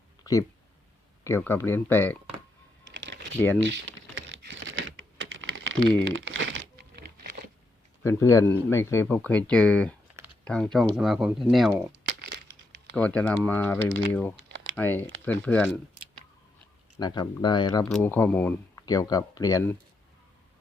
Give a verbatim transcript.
คลิปเกี่ยวกับเหรียญแปลกเหรียญที่เพื่อนๆไม่เคยพบเคยเจอทางช่องสมาคมชาแนลก็จะนำมารีวิวให้เพื่อนๆนะครับได้รับรู้ข้อมูลเกี่ยวกับเหรียญ